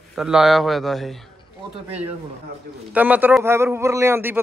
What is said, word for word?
ਤੇ ਲਾਇਆ ਹੋਇਆ ਦਾ ਇਹ ਉੱਥੇ ਭੇਜ ਗਿਆ ਥੋੜਾ ਤੇ ਮਤਲਬ ਫਾਈਬਰ ਫੂਬਰ ਲਿਆਂਦੀ